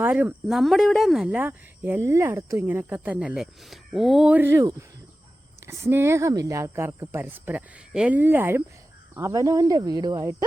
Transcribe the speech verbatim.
ആരും നമ്മുടെ ഇവിടെ എന്നല്ല, എല്ലായിടത്തും ഇങ്ങനെയൊക്കെ തന്നെയല്ലേ. ഒരു സ്നേഹമില്ല ആൾക്കാർക്ക് പരസ്പരം. എല്ലാവരും അവനവൻ്റെ വീടുമായിട്ട്